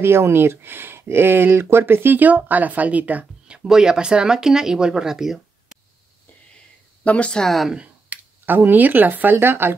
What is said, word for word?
Voy a unir el cuerpecillo a la faldita. Voy a pasar a máquina y vuelvo rápido. Vamos a, a unir la falda al